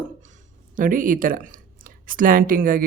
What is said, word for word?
ನೋಡಿ ಈ ಥರ ಸ್ಲ್ಯಾಂಟಿಂಗ್ ಆಗಿ